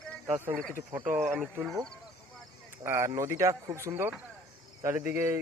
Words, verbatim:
তার সঙ্গে কিছু ফটো আমি তুলব। আর নদীটা খুব সুন্দর, চারিদিকে